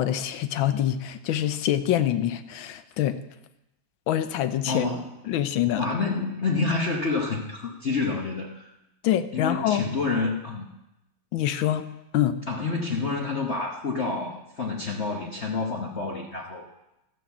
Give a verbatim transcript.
我的鞋脚底就是鞋垫里面，对，我是踩着钱哦，旅行的。哇，那那您还是这个很很机智的，我觉得，对，因为然后挺多人啊你说，嗯。啊，因为挺多人他都把护照放在钱包里，钱包放在包里，然后